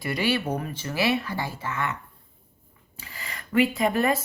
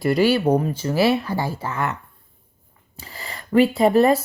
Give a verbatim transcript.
들의 몸 중에 하나이다. We tablets